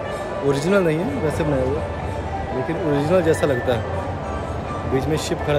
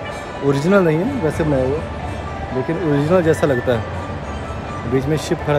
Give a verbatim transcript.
Original नहीं है वैसे मैं वो, लेकिन ओरिजिनल जैसा लगता है। बीच में शिप खड़ा